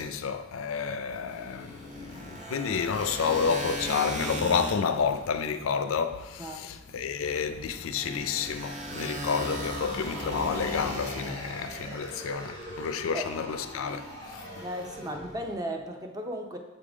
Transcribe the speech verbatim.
Nel senso, eh, quindi non lo so, volevo approcciarmi, l'ho provato una volta, mi ricordo, è difficilissimo, mi ricordo che proprio mi tremava le gambe a fine, a fine lezione, non riuscivo a scendere le scale. Eh sì, ma dipende perché poi comunque